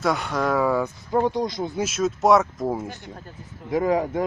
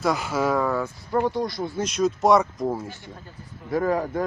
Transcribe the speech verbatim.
Справа в тому, що знищують парк повністю.